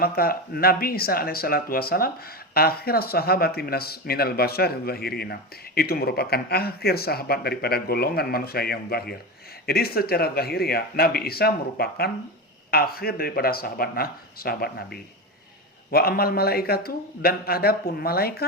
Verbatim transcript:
Maka Nabi Isa alaihi salatu wassalam akhir sahabati minas, minal basyar zahirina. Itu merupakan akhir sahabat daripada golongan manusia yang zahir. Jadi secara zahiriah Nabi Isa merupakan akhir daripada sahabat nah, sahabat Nabi. Wa amal malaikatu, dan adapun malaikat